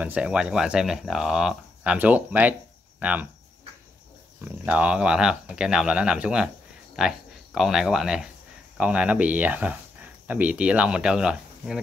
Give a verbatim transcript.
Mình sẽ quay cho các bạn xem này. Đó, nằm xuống, bét, nằm. Đó các bạn thấy không? Cái nằm là nó nằm xuống ha. Đây, con này các bạn này. Con này nó bị nó bị tỉa lông một trơn rồi.